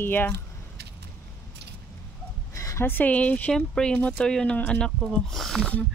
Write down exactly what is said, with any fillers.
Yeah. Kasi syempre motor yun ng anak ko.